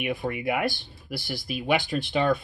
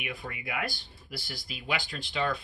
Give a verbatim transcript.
video for you guys. This is the Western Star